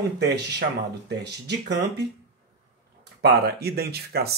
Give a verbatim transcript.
um teste chamado teste de Camp para identificação